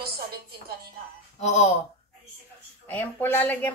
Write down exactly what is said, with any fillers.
Sa victim kanina. Oo. Ayan po lalagyan